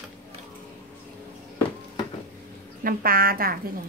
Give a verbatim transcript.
น้ำปลาจ้ะที่นี่